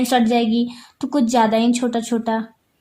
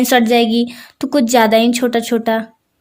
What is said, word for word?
सट जाएगी तो कुछ ज़्यादा ही छोटा छोटा।